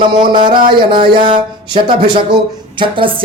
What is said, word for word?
నమో నారాయణాయ శతభిషకు క్షత్రస్య